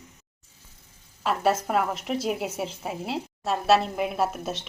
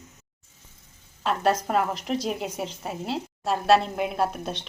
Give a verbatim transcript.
ಅರ್ಧ ಸ್ಪೂನ್ ಆಗೋಷ್ಟು ಜೀರಿಗೆ ಸೇರಿಸ್ತಾ ಇದ್ದೀನಿ. ಅರ್ಧ ನಿಂಬೆಹಣ್ಣು ಗಾತ್ರದಷ್ಟು